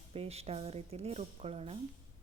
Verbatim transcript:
Paste ಆಗೋ ರೀತಿಯಲ್ಲಿ ರುಬ್ಕೊಳ್ಳೋಣ.